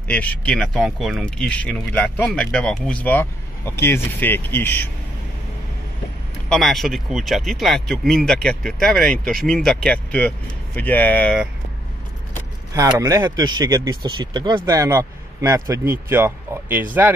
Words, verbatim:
és kéne tankolnunk is, én úgy látom, meg be van húzva a kézifék is. A második kulcsát itt látjuk, mind a kettő távirányítós, mind a kettő ugye három lehetőséget biztosít a gazdának, mert hogy nyitja és zárja